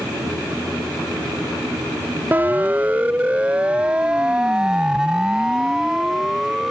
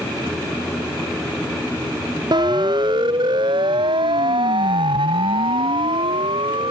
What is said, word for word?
(no speech)